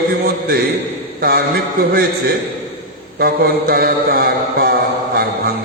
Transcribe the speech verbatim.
ইতিমধ্যেই তার মৃত্যু হয়েছে, তখন তারা তার পা আর ভাঙ